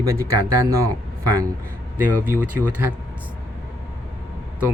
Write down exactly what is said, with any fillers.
บรรยากาศด้านนอกฝั่งเดลวิวทิวทัศน์